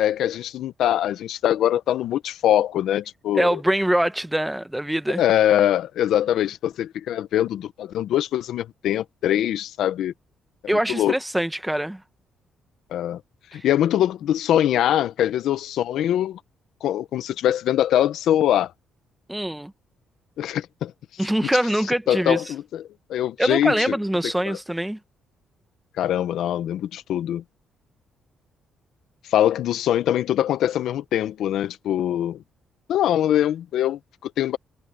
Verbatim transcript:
É que a gente não tá, a gente tá agora tá no multifoco, né? É o Tipo, brain rot da, da vida. é, exatamente. Então você fica vendo, du- fazendo duas coisas ao mesmo tempo, três, sabe? É Eu muito acho louco. estressante, cara. E é muito louco de sonhar, que às vezes eu sonho co- como se eu estivesse vendo a tela do celular. Hum, nunca, nunca tive Total, isso. você- eu, Eu nunca lembro gente, dos meus tem que- sonhos também. caramba, não, eu lembro de tudo. Fala que do sonho também tudo acontece ao mesmo tempo, né? Tipo, não, eu, eu tenho